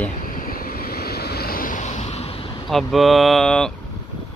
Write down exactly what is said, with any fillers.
अब